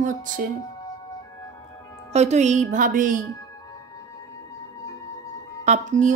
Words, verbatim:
হচ্ছে। হয়তো এইভাবেই আপনিও